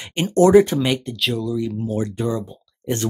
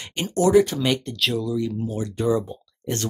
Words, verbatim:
in order to make the jewelry more durable, as